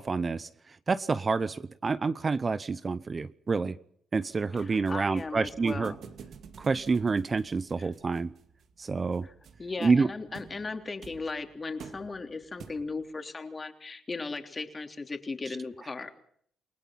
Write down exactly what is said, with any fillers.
on this. That's the hardest with I I'm kinda glad she's gone for you, really, instead of her being I around am as questioning her well. questioning her intentions the whole time. So, Yeah, you and don't I'm and and I'm thinking, like, when someone is something new for someone, you know, like, say, for instance, if you get a new car.